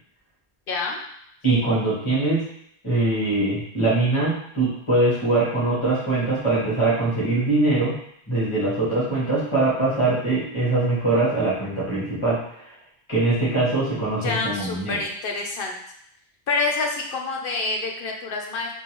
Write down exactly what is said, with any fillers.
Y cuando tienes eh, la mina, tú puedes jugar con otras cuentas para empezar a conseguir dinero desde las otras cuentas para pasarte esas mejoras a la cuenta principal, que en este caso se conocen Ya, como súper mineros. interesante. Pero es así como de, de criaturas mágicas.